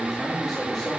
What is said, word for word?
Diciamo che sono